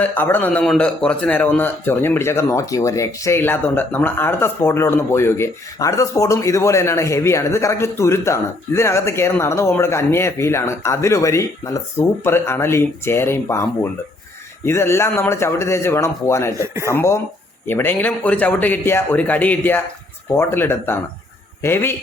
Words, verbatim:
അവിടെ നിന്നും കൊണ്ട് കുറച്ച് നേരം ഒന്ന് ചൊറിഞ്ഞും പിടിച്ചൊക്കെ നോക്കി, ഒരു രക്ഷയില്ലാത്തതുകൊണ്ട് നമ്മൾ അടുത്ത സ്പോട്ടിലോട്ടൊന്ന് പോയി നോക്കി. അടുത്ത സ്പോട്ടും ഇതുപോലെ തന്നെയാണ്, ഹെവിയാണ്. ഇത് കറക്റ്റ് തുരുത്താണ്. ഇതിനകത്ത് കയറി നടന്നു പോകുമ്പോഴൊക്കെ അന്യായ ഫീലാണ്. അതിലുപരി നല്ല സൂപ്പർ അണലിയും ചേരയും പാമ്പും ഉണ്ട്. ഇതെല്ലാം നമ്മൾ ചവിട്ടി തേച്ച് വേണം പോകാനായിട്ട്. സംഭവം എവിടെയെങ്കിലും ഒരു ചവിട്ട് കിട്ടിയ, ഒരു കടി കിട്ടിയ സ്പോട്ടിലെടുത്താണ്. ഹെവി